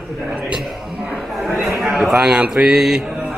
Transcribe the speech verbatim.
Kita ngantri